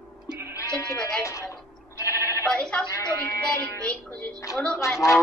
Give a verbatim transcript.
To keep my guys out. But this house is going to be very big because it's, we're not like that.